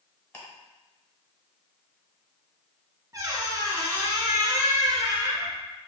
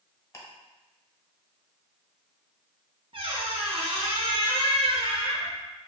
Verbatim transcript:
(no speech)